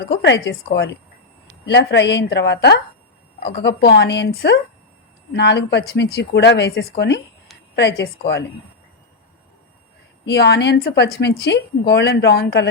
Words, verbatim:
వరకు ఫ్రై చేసుకోవాలి. ఇలా ఫ్రై అయిన తర్వాత ఒక కప్పు ఆనియన్స్, నాలుగు పచ్చిమిర్చి కూడా వేసేసుకొని ఫ్రై చేసుకోవాలి. ఈ ఆనియన్స్ పచ్చిమిర్చి గోల్డెన్ బ్రౌన్ కలర్